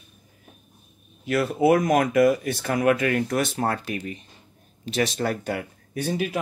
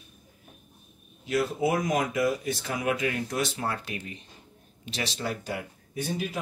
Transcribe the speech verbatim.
Your old monitor is converted into a smart T V. Just like that. Isn't it